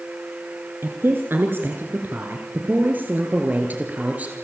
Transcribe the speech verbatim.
At this unexpected reply, the boys slunk away to the college